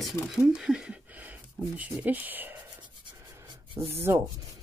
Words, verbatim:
machen und nicht wie ich. So,